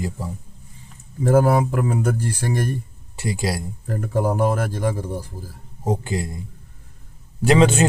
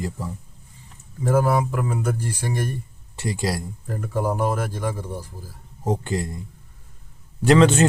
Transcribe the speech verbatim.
ਆਪਾਂ ਮੇਰਾ ਨਾਮ ਪਰਮਿੰਦਰਜੀਤ ਸਿੰਘ ਹੈ ਜੀ। ਠੀਕ ਹੈ ਜੀ। ਪਿੰਡ ਕਲਾਨੌਰ ਹੈ, ਜ਼ਿਲ੍ਹਾ ਗੁਰਦਾਸਪੁਰ ਹੈ। ਓਕੇ ਜੀ। ਜਿਵੇਂ ਤੁਸੀਂ